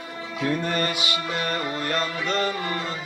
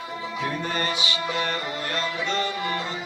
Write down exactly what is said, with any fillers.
Güneşle uyandım.